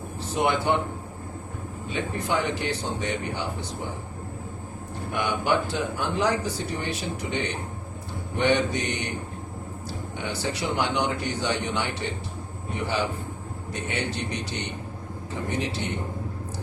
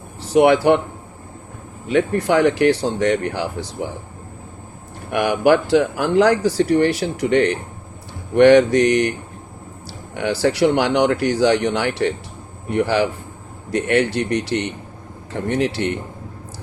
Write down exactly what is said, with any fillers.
So I thought, let me file a case on their behalf as well. Uh, but uh, unlike the situation today, where the uh, sexual minorities are united, you have the L G B T community